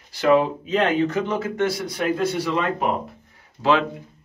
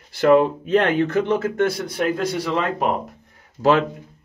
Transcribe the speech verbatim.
So, yeah, you could look at this and say this is a light bulb. But